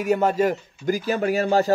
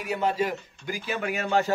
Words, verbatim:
मज बरीकियां बड़ियां माशा